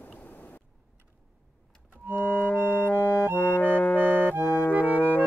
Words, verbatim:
(no speech)